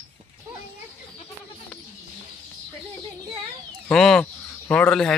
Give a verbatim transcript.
ಹ್ಞೂ ನೋಡ್ರಲ್ಲಿ